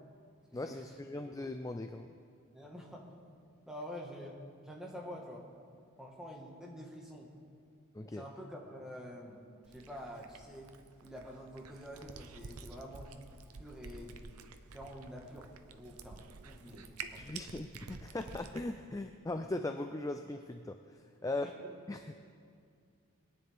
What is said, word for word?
Ouais, c'est ce que je viens de te demander quand même. Non, non, en vrai, j'ai- j'aime bien sa voix, tu vois. Franchement, il donne des frissons. Ok. C'est un peu comme, euh, je sais pas, tu sais, il a pas besoin de vocodeur et tout, c'est c'est vraiment juste pur et vraiment de la pure. Oh putain, Ah ouais, toi, t'as beaucoup joué à Springfield, toi. Euh,